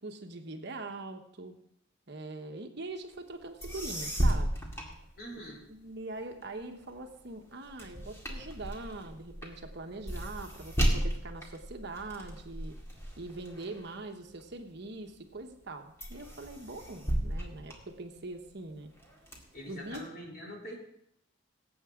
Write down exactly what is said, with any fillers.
custo de vida é alto. É, e, e aí a gente foi trocando figurinha, sabe? Uhum. E aí, aí ele falou assim, ah, eu vou te ajudar, de repente, a planejar para você poder ficar na sua cidade e vender mais o seu serviço e coisa e tal. E eu falei, bom, né? Na época eu pensei assim, né? Ele já estava vendendo tem...